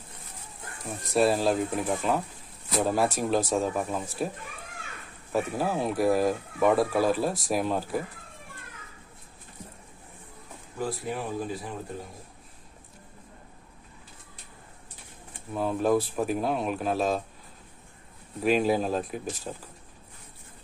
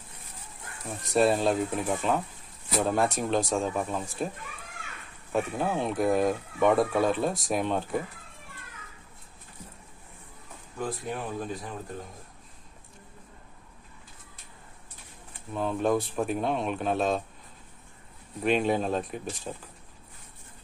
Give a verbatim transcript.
சேரீ நல்லா வியூ பண்ணி பார்க்கலாம். இதோட மேட்சிங் ப்ளவுஸ் அதை பார்க்கலாம். ஃபஸ்ட்டு பார்த்தீங்கன்னா உங்களுக்கு பார்டர் கலரில் சேமாக இருக்குது. ப்ளவுஸ்லேயும் உங்களுக்கு டிசைன் கொடுத்துருக்காங்க. ப்ளவுஸ் பார்த்தீங்கன்னா உங்களுக்கு நல்லா க்ரீன்லேயே நல்லா இருக்குது, பெஸ்ட்டாக இருக்குது.